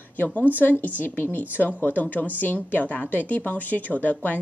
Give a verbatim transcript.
永丰村以及明里村活动中心，表达对地方需求的关